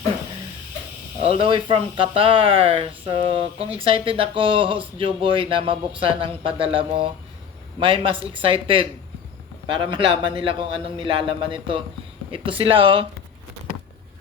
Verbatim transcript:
All the way from Qatar. So, kung excited ako, Host Joeboy, na mabuksan ang padala mo, may mas excited para malaman nila kung anong nilalaman ito. Ito sila, oh.